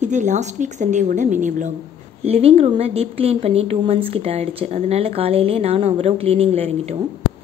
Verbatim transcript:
இது last week சண்டேவோட mini vlog. Living ரூமை deep clean பண்ணி டூ மந்த்ஸ் கிட்ட ஆயிடுச்சு. அதனால காலையிலே நானும் அவரும் க்ளீனிங்கில் இறங்கிட்டோம்.